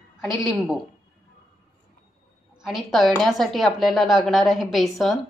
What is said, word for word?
आणि लिंबू. आणि तळण्यासाठी आपल्याला लागणार आहे बेसन,